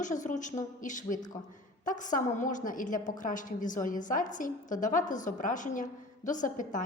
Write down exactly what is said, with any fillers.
дуже зручно і швидко. Так само можна і для покращення візуалізації додавати зображення до запитань.